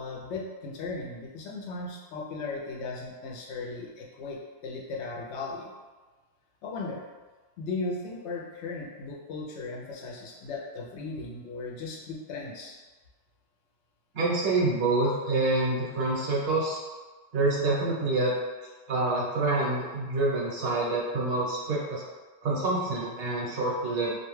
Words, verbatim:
A bit concerning because sometimes popularity doesn't necessarily equate to literary value. I wonder, do you think our current book culture emphasizes depth of reading or just quick trends? I'd say both in different circles. There's definitely a uh, trend driven side that promotes quick cons- consumption and short lived